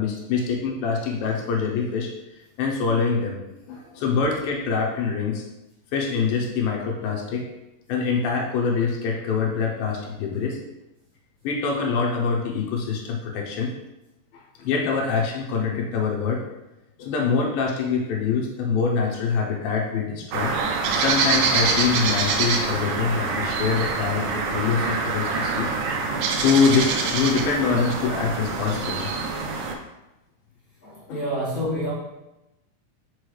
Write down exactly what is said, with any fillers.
mis- mistaking plastic bags for jellyfish and swallowing them. So birds get trapped in rings, fish ingest the microplastic, and the entire coral reefs get covered by plastic debris. We talk a lot about the ecosystem protection, yet our action contradict our word. So the more plastic we produce, the more natural habitat we destroy. Sometimes I feel humanity is forgetting that we share the planet with millions of other species who, de- who depend on us to act responsibly. Yeah, so we